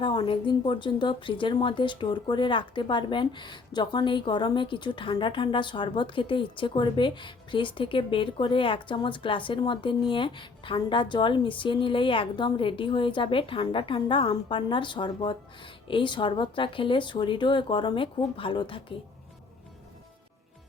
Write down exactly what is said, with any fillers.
অনেক দিন পর্যন্ত ফ্রিজের মধ্যে স্টোর করে রাখতে পারবেন। যখন এই গরমে কিছু ঠান্ডা ঠান্ডা শরবত খেতে ইচ্ছে করবে, ফ্রিজ থেকে বের করে এক চামচ গ্লাসের মধ্যে নিয়ে ঠান্ডা জল মিশিয়ে নিলেই একদম রেডি হয়ে যাবে ঠান্ডা ঠান্ডা আম পান্নার শরবত। এই শরবতটা খেলে শরীরও গরমে খুব ভালো থাকে।